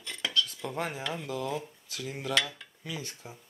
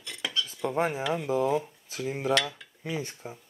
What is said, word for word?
przyspawania do cylindra Mińska.